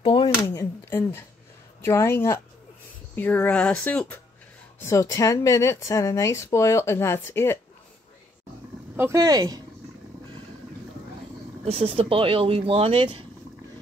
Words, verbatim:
boiling and, and drying up your uh, soup. So ten minutes and a nice boil, and that's it. Okay. This is the boil we wanted.